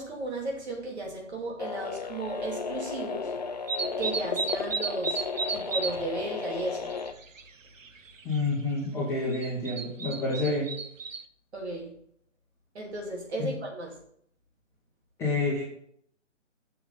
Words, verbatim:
como una sección que ya sean como helados como exclusivos, que ya sean los tipo los de Belga y eso. Mm-hmm. Ok, ok, entiendo. Me parece bien. Ok. Entonces, ¿ese y cuál más? Eh,